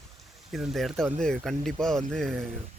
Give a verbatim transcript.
இது இந்த இடத்த வந்து கண்டிப்பாக வந்து